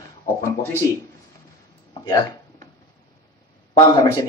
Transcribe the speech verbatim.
open posisi ya. Paham sampai sini?